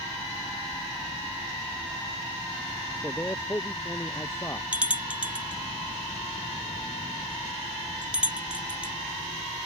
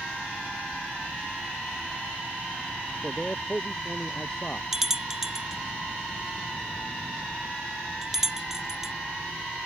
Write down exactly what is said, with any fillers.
So there, pull before me, I stop.